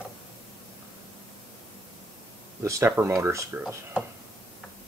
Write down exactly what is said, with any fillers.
the stepper motor screws.